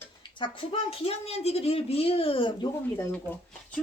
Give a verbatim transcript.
자, 구 번 기억년 디귿 일 미음 요겁니다. 요거